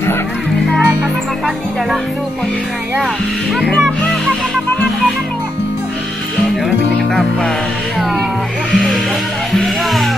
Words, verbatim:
Kami makan di dalam tuh posisinya ya. Tapi aku pakai makanan dalam ya. Jangan bikin apa? Iya.